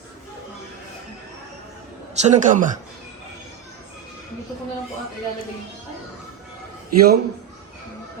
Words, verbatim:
Saan ang kama? Dito ko na lang po ata ilalagay. Yung?